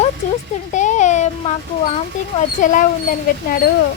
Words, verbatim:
చూస్తుంటే మాకు వామిటింగ్ వచ్చేలా ఉందని పెట్టినాడు.